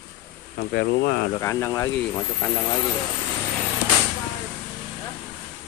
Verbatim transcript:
Sampai rumah udah kandang lagi, masuk kandang lagi.